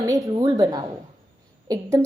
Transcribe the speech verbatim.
તમે રૂલ બનાવો, એકદમ